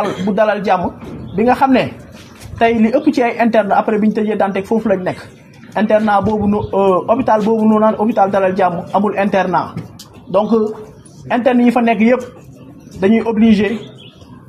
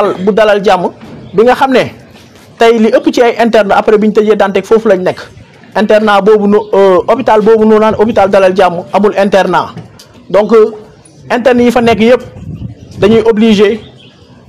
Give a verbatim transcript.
bu dalal jàmm bi nga xam ne tey li ëpp ci ay interne après bi ñu tëjee Dantec foofu lañ nekk internat boobu no hôpital boobu noonu naan hôpital dalal jàmm amul internat donc interne yi fa nekk yëpp dañuy obligé